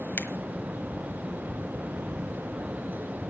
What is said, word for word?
(no speech)